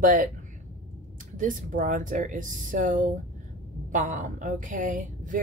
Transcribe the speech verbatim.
But this bronzer is so bomb, okay? Very